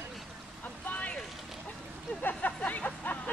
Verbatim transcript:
I'm fired.